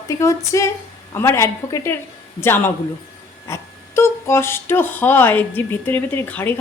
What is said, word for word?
থেকে হচ্ছে আমার অ্যাডভোকেটের জামাগুলো এত কষ্ট হয় যে ভেতরে ভেতরে ঘাড়ে